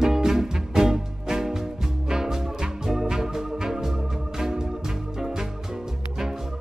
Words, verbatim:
(no speech)